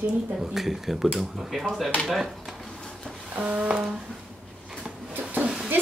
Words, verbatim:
Okay, can I put down? Okay, how's the appetite? Uh, to, to, this